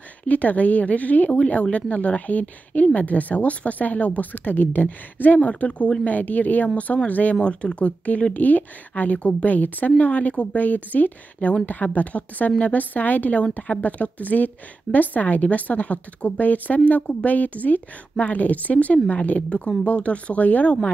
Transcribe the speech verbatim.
لتغيير الريق والأولادنا اللي رايحين المدرسة. وصفة سهلة وبسيطة جدا زي ما قلت لكم. والمقادير ايه يا ام سمر؟ زي ما قلت لكم كيلو دقيق عليه كوباية سمنة وعليه كوباية زيت. لو انت حابة تحط سمنة بس عادي، لو انت حابة تحط زيت بس عادي، بس انا حطيت كوباية سمنة وكوباية زيت، معلقة سمسم، معلقة بيكنج باودر صغيرة، ومعلقة